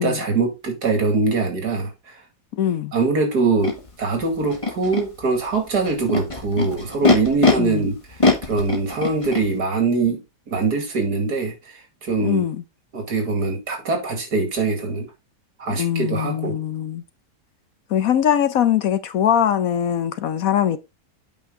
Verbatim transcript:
잘못됐다 이런 게 아니라 음. 아무래도 나도 그렇고 그런 사업자들도 그렇고 서로 음. 윈윈하는 그런 상황들이 많이 만들 수 있는데 좀 음. 어떻게 보면 답답하지 내 입장에서는. 아쉽기도 하고. 음. 그 현장에서는 되게 좋아하는 그런 사람이